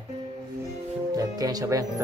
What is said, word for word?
đẹp keng chào em.